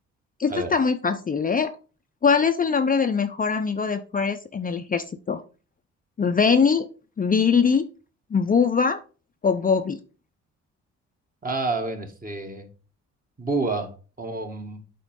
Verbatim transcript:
A Esto ver. está muy fácil, ¿eh? ¿Cuál es el nombre del mejor amigo de Forrest en el ejército? ¿Benny, Billy, Bubba o Bobby? Ah, bueno, este. Búa o